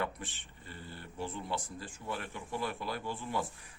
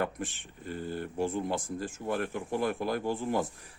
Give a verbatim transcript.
yapmış e, bozulmasın diye. Şu varyatör kolay kolay bozulmaz.